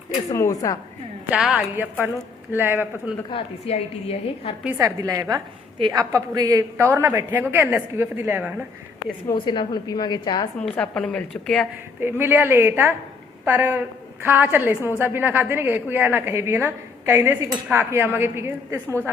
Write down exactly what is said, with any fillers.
ਇਹ ਸਮੋਸਾ ਚਾਹ ਆ ਗਈ ਆਪਾਂ ਨੂੰ ਲਾਈਵ ਆਪਾਂ ਤੁਹਾਨੂੰ ਦਿਖਾਤੀ ਸੀ ਆਈ ਟੀ ਦੀ ਇਹ ਹਰਪ੍ਰੀਤ ਸਰ ਦੀ ਲਾਈਵ ਆ ਤੇ ਆਪਾਂ ਪੂਰੇ ਟੌਰ ਨਾਲ ਬੈਠੇ ਆ ਕਿਉਂਕਿ ਐਨ ਐਸ ਕਿਊ ਐਫ ਦੀ ਲਾਈਵ ਆ ਹਨਾ ਤੇ ਸਮੋਸੇ ਨਾਲ ਹੁਣ ਪੀਵਾਂਗੇ ਚਾਹ ਸਮੋਸਾ ਆਪਾਂ ਨੂੰ ਮਿਲ ਚੁੱਕਿਆ ਤੇ ਮਿਲਿਆ ਲੇਟ ਆ ਪਰ ਖਾ ਚੱਲੇ ਸਮੋਸਾ ਬਿਨਾਂ ਖਾਦੇ ਨਹੀਂ ਗਏ ਕੋਈ ਐ ਨਾ ਕਹੇ ਵੀ ਹਨਾ ਕਹਿੰਦੇ ਸੀ ਕੁਛ ਖਾ ਕੇ ਆਵਾਂਗੇ ਪੀ ਕੇ ਤੇ ਸਮੋਸਾ